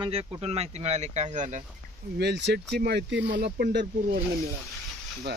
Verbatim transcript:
म्हणजे कुठून माहिती मिळाली, काय झालं? वेलसेटची माहिती मला पंढरपूरवरून मिळाली.